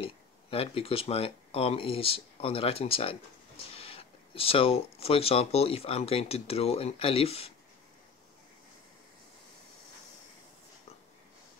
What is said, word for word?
right? Because my arm is on the right hand side. So for example, if I'm going to draw an alif,